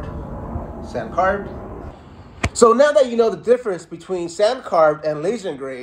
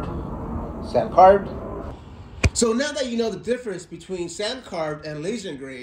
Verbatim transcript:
Sand carved. So now that you know the difference between sand carved and laser engraved,